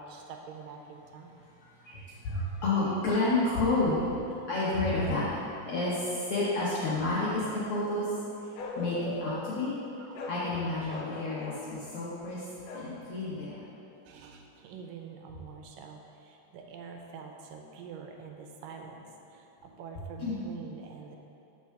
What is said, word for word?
Sabihin natin ito. Oh, Glenn Cole. I've heard of that. Is it as dramatic as the photos make it out to be? I can imagine the air must be so crisp and clean there. Even more so, the air felt so pure and the silence, apart from the wind and